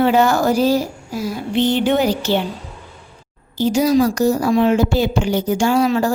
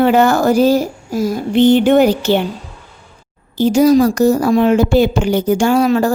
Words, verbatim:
ഇവിടെ ഒരു വീട് വരയ്ക്കുകയാണ്. ഇത് നമുക്ക് നമ്മളുടെ പേപ്പറിലേക്ക്, ഇതാണ് നമ്മുടെ